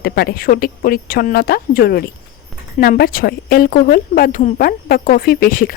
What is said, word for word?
হতে পারে। সঠিক পরিচ্ছন্নতা জরুরি। নাম্বার ছয়, অ্যালকোহল বা ধূমপান বা কফি বেশি